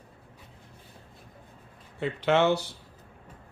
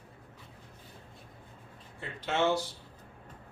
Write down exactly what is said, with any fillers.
Paper towels.